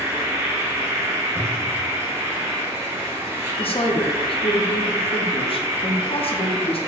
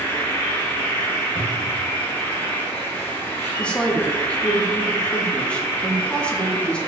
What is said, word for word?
Beside it, there were the group of figures, impossible to place